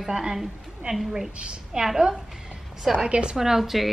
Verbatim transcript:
and, and reached out of. So I guess what I'll do